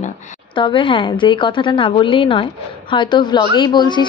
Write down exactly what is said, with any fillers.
না। তবে হ্যাঁ, যেই কথাটা না বললেই নয়, হয়তো ভ্লগেই বলছি